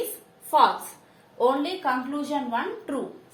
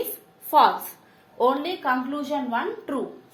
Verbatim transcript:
is false. Only conclusion one true.